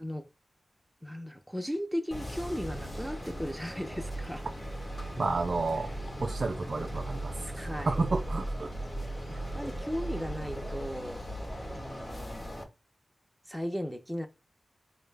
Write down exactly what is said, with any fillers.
あの、なんだろう、個人的に興味がなくなってくるじゃないですか。まあ、あの、おっしゃることはよくわかります。はい。やっぱり興味がないと、あの、再現できない